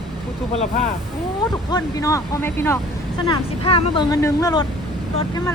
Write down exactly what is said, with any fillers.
พุทธุพลภาพโอ้ทุกคนพี่น้องพ่อแม่พี่น้องสนามสิบห้ามาเบิ่งกันนึงแล้วรถรถขึ้นมา